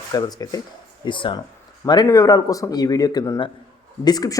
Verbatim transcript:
సబ్స్క్రైబర్స్కి అయితే ఇస్తాను. మరిన్ని వివరాల కోసం ఈ వీడియో కింద ఉన్న డిస్క్రిప్షన్